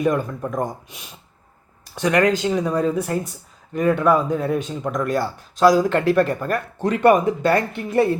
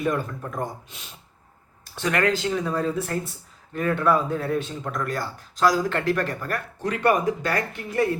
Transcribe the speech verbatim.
Development பண்ணுறோம். So நிறைய விஷயங்கள் இந்த மாதிரி வந்து சயின்ஸ் ரிலேட்டடாக வந்து நிறைய விஷயங்கள் பண்ணுறோம் இல்லையா. ஸோ அது வந்து கண்டிப்பாக கேட்பாங்க. குறிப்பாக வந்து பேங்கிங்கில்